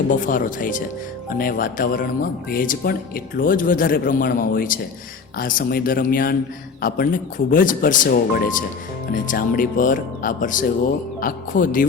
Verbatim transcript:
બફારો થાય છે અને વાતાવરણમાં ભેજ પણ એટલો જ વધારે પ્રમાણમાં હોય છે. આ સમય દરમિયાન આપણને ખૂબ જ પરસેવો પડે છે અને ચામડી પર આ પરસેવો આખો દિવસ